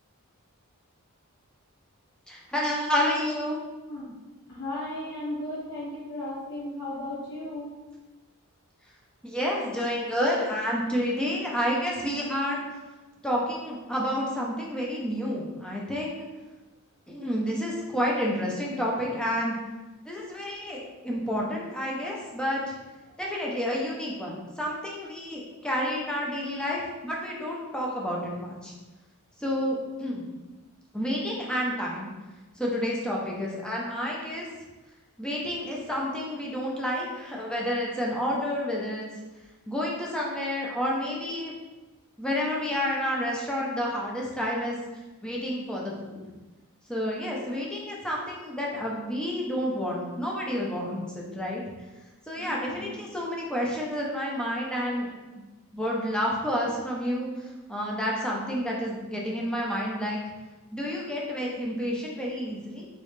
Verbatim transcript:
Hello, how are you? Hi, I'm good. Thank you for asking. How about you? Yes, doing good. And today, I guess we are talking about something very new. I think this is quite interesting topic and this is very important, I guess, but definitely a unique one. Something we carry in our daily life, but we don't talk about it much. So, waiting and time. So today's topic is, and I guess waiting is something we don't like, whether it's an order, whether it's going to somewhere, or maybe whenever we are in our restaurant, the hardest time is waiting for the food. So yes, waiting is something that uh, we don't want. Nobody wants it, right? So yeah, definitely so many questions in my mind, and would love to ask from you. Uh, that's something that is getting in my mind. Like, do you get very impatient very easily?